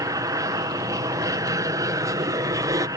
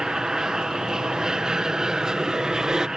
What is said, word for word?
(no speech)